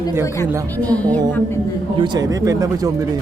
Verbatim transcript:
เที่ยงขึ้นแล้วโอ้โหอยู่เฉยไม่เป็นท่านผู้ชมดูดิ